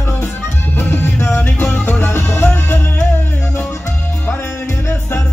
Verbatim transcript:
Terminan y controlar todo el terreno para el bienestar.